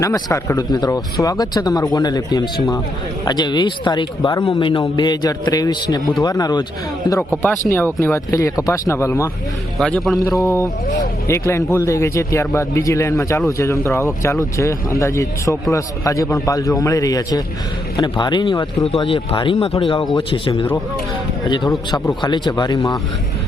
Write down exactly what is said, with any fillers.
નમસ્કાર ખેડૂત મિત્રો, સ્વાગત છે તમારું ગોંડલ એપીએમસીમાં। આજે વીસ તારીખ બારમો મહિનો બે હજાર ત્રેવીસ ને બુધવારના રોજ મિત્રો કપાસની આવકની વાત કરીએ કપાસના ભાલમાં। તો આજે પણ મિત્રો એક લાઈન ફૂલ થઈ ગઈ છે, ત્યારબાદ બીજી લાઈનમાં ચાલુ છે। જો મિત્રો આવક ચાલુ જ છે, અંદાજિત સો પ્લસ આજે પણ પાલ જોવા મળી રહ્યા છે। અને ભારીની વાત કરું તો આજે ભારીમાં થોડીક આવક ઓછી છે મિત્રો, આજે થોડુંક છાપરું ખાલી છે ભારીમાં।